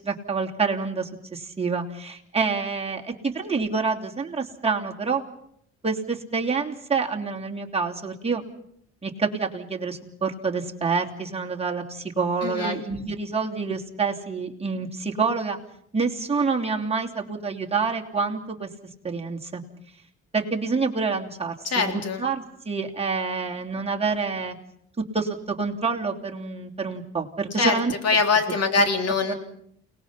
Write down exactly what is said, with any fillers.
a cavalcare l'onda successiva. Ehm, e ti prendi di coraggio. Sembra strano, però queste esperienze, almeno nel mio caso, perché io mi è capitato di chiedere supporto ad esperti, sono andata dalla psicologa, Mh-mh. i migliori soldi li ho spesi in psicologa, nessuno mi ha mai saputo aiutare quanto queste esperienze. Perché bisogna pure lanciarsi, Certo. buttarsi e non avere tutto sotto controllo per un per un po', perché Certo, solamente e poi a volte magari non